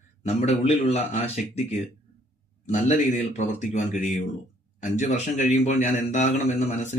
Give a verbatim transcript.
നമ്മുടെ ഉള്ളിലുള്ള ആ ശക്തിക്ക് നല്ല രീതിയിൽ പ്രവർത്തിക്കുവാൻ കഴിയുകയുള്ളൂ. അഞ്ച് വർഷം കഴിയുമ്പോൾ ഞാൻ എന്താകണമെന്ന് മനസ്സിന്